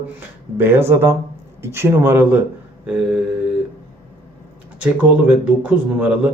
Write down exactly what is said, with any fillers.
Beyaz Adam, iki numaralı e, Çekoğlu ve dokuz numaralı